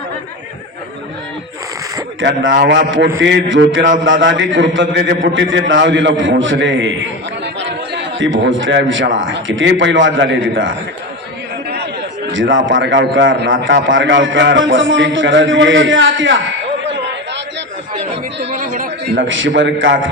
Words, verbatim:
त्या नावापोटी ज्योतिराव दादांनी कृतज्ञतेपोटी ते नाव दिलं भोसले. ती भोसले शाळा किती पैलवान झाले तिथं. जिरा पारगावकर, नाथा पारगावकर, बस्ती करत ये, लक्ष्मण काक